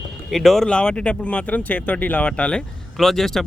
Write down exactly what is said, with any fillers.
ఈ డోర్ లావట్టేటప్పుడు మాత్రం చేతితోటి ఇలా పట్టాలి, క్లోజ్ చేసేటప్పుడు